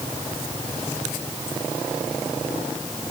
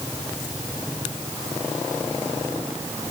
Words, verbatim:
(no speech)